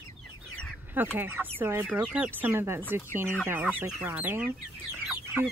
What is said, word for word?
Okay, so I broke up some of that zucchini that was like rotting.